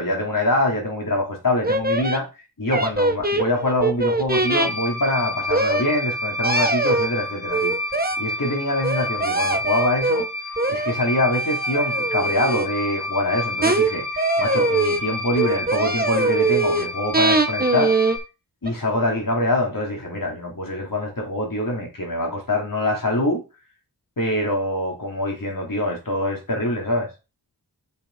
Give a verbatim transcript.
Ya tengo una edad, ya tengo mi trabajo estable, tengo mi vida, y yo cuando voy a jugar algún videojuego, tío, voy para pasármelo bien, desconectar un ratito, etcétera, etcétera, tío. Y es que tenía la sensación que cuando jugaba a eso, es que salía a veces, tío, cabreado de jugar a eso. Entonces dije, macho, en mi tiempo libre, en el poco tiempo libre que tengo, que juego para desconectar, y salgo de aquí cabreado. Entonces dije, mira, yo no puedo seguir jugando este juego, tío, que me, que me va a costar no la salud, pero como diciendo, tío, esto es terrible, ¿sabes?